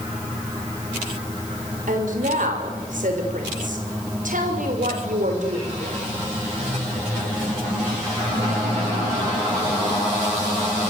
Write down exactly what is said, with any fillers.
"And now," said the prince, "tell me what you are doing."